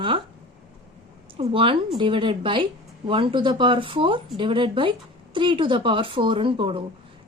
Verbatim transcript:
one divided by one to the power four divided by three to the power four ன்னு போடுவோம்.